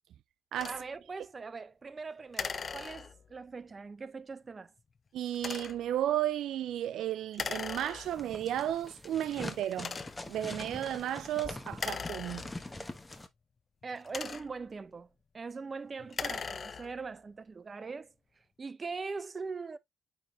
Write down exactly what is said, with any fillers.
A Así ver, pues, a ver, primero, primero, ¿cuál es la fecha? ¿En qué fechas te vas? y me voy el, en mayo, mediados, un mes entero. Desde medio de mayo hasta junio. Eh, es un buen tiempo. Es un buen tiempo para conocer bastantes lugares. ¿Y qué es mm,